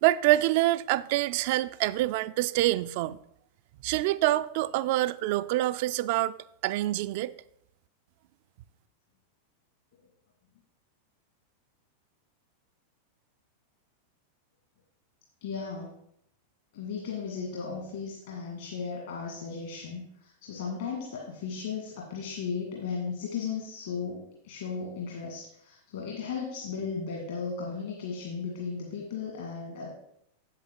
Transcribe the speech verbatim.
But regular updates help everyone to stay informed. Should we talk to our local office about arranging it? Yeah, we can visit the office and share our suggestion. So sometimes the officials appreciate when citizens so show interest. So it helps build better communication between the people and uh,